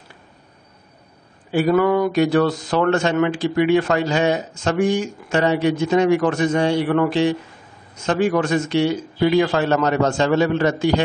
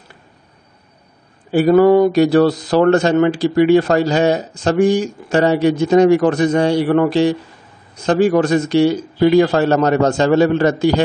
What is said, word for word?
इग्नू के जो solved assignment की पीडीएफ फाइल है, सभी तरह के जितने भी कोर्सेज़ हैं इग्नू के, सभी कोर्सेज़ की पीडीएफ फाइल हमारे पास अवेलेबल रहती है।